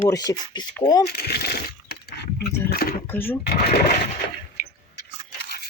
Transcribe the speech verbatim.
горщик з піском. Зараз покажу.